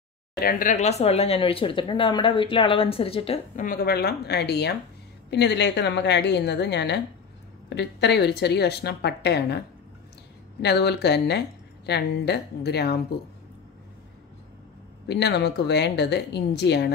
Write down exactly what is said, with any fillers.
രണ്ടര ഗ്ലാസ് വെള്ളം ഞാൻ ഒഴിച്ചെടുത്തിട്ടുണ്ട്. നമ്മുടെ വീട്ടിലെ അളവനുസരിച്ചിട്ട് നമുക്ക് വെള്ളം ആഡ് ചെയ്യാം. പിന്നെ ഇതിലേക്ക് നമുക്ക് ആഡ് ചെയ്യുന്നത് ഞാൻ ഒരു ഇത്രയും ഒരു ചെറിയ കഷ്ണം പട്ടയാണ്. പിന്നെ അതുപോലെ തന്നെ രണ്ട് ഗ്രാമ്പു. പിന്നെ നമുക്ക് വേണ്ടത് ഇഞ്ചിയാണ്.